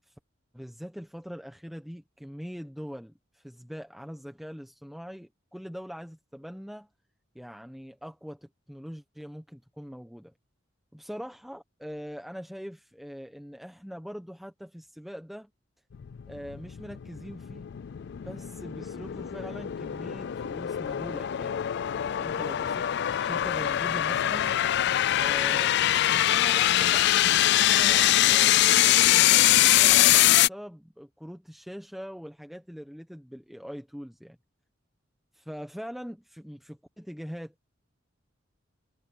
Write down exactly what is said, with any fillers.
بالذات الفترة الأخيرة دي كمية دول في سباق على الذكاء الاصطناعي، كل دولة عايزة تتبنى يعني أقوى تكنولوجيا ممكن تكون موجودة. بصراحة آه، أنا شايف آه، إن إحنا برضو حتى في السباق ده آه، مش مركزين فيه، بس بيصرفوا فعلا كمية فلوس مهولة. يعني انت لو مسكت شركة زي نفيديا مثلا، آه، في سنة واحدة تقريبا بتخسر مليار عائد بسبب كروت الشاشة والحاجات اللي ريليتد بالاي اي تولز يعني. ففعلا في, في كل اتجاهات